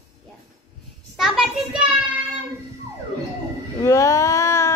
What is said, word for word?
Yeah. Stop at the dam! Wow!